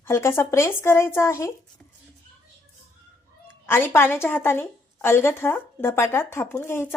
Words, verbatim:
हलकासा प्रेस करायचा आहे आणि पाण्याच्या हाताने अलगद हा धपाटा थापून घ्यायचा।